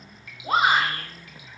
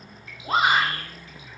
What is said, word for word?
Why?